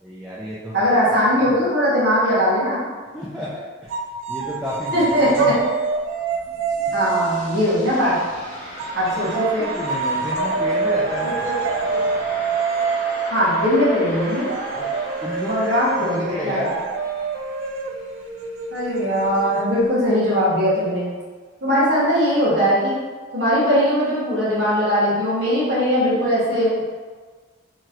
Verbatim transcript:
यार ये तो अगर आसानी होगी तो थोड़ा दिमाग लगा लेना। ये तो काफी हाँ ये हुई ना बात। अब सोचो हाँ दिन में अरे यार बिल्कुल सही जवाब दिया तुमने। तुम्हारे साथ ना यही होता है कि तुम्हारी पहेलियों में तो पूरा दिमाग लगा लेती हो, मेरी पहेलियां बिल्कुल ऐसे